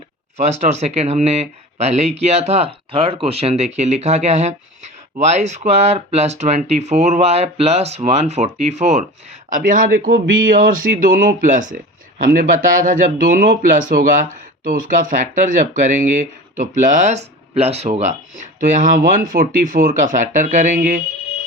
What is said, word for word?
First और second हमने पहले ही किया था। थर्ड क्वेश्चन देखिए लिखा क्या है, Y square plus twenty four Y plus one forty four. अब यहाँ देखो बी और सी दोनों प्लस है, हमने बताया था जब दोनों प्लस होगा तो उसका फैक्टर जब करेंगे तो प्लस प्लस होगा। तो यहाँ वन फोर्टी फोर का फैक्टर करेंगे